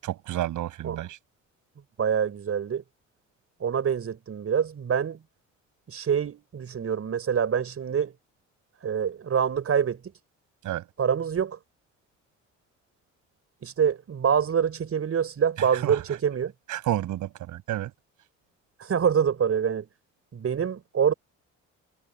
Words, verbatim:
Çok güzeldi o filmde O işte. bayağı güzeldi. Ona benzettim biraz. Ben şey düşünüyorum. Mesela ben şimdi e, round'u kaybettik. Evet. Paramız yok. İşte bazıları çekebiliyor silah, bazıları çekemiyor. Orada da para yok. Evet. Orada da para yok. Yani benim orada